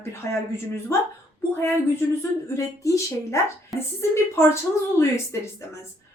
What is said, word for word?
bir hayal gücünüz var. Bu hayal gücünüzün ürettiği şeyler sizin bir parçanız oluyor ister istemez.